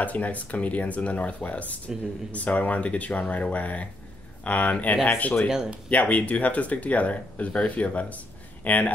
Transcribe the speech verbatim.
Latinx comedians in the Northwest. Mm-hmm, mm-hmm. So I wanted to get you on right away. Um, and actually, yeah, we do have to stick together. There's very few of us. And